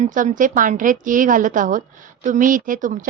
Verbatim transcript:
चमचे पांढरे तीळ घालत आहोत. तुम्ही इथे तुमच्या